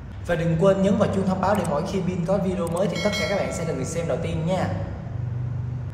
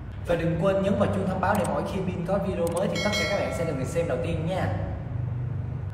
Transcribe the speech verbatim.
Và đừng quên nhấn vào chuông thông báo để mỗi khi Pin có video mới thì tất cả các bạn sẽ là người xem đầu tiên nha.